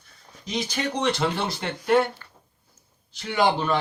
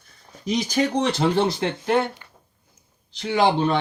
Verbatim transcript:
이 최고의 전성시대 때 신라 문화